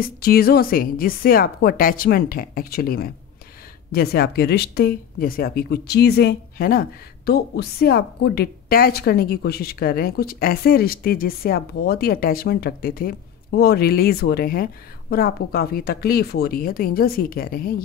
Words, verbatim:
चीज़ों से जिससे आपको अटैचमेंट है एक्चुअली में, जैसे आपके रिश्ते, जैसे आपकी कुछ चीज़ें, है ना, तो उससे आपको डिटैच करने की कोशिश कर रहे हैं। कुछ ऐसे रिश्ते जिससे आप बहुत ही अटैचमेंट रखते थे वो रिलीज़ हो रहे हैं और आपको काफ़ी तकलीफ़ हो रही है। तो एंजल्स ये कह रहे हैं